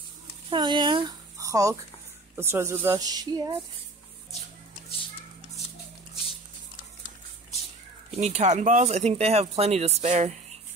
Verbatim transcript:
Hell yeah. Hulk. Das war so das Shit. You need cotton balls? I think they have plenty to spare.